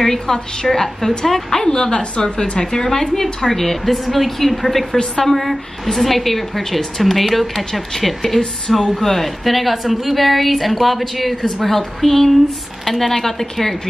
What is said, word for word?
terry cloth shirt at Fotech. I love that store, Fotech. It reminds me of Target. This is really cute, perfect for summer. This is my favorite purchase, tomato ketchup chip. It is so good. Then I got some blueberries and guava juice because we're health queens. And then I got the carrot drink.